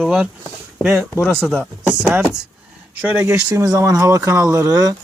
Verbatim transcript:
var ve burası da sert. Şöyle geçtiğimiz zaman hava kanalları